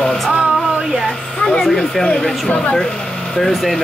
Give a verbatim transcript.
Oh, yes. That was like a family ritual. Thursday night.